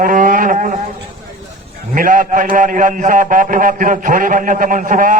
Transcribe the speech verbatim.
मिलाद पैलवान इराणचा बापरे बाप तिथं झोळी बांधण्याचा मनसुबा